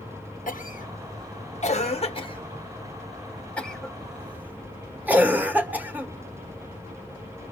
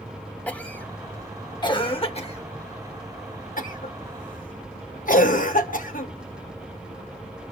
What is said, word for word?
(no speech)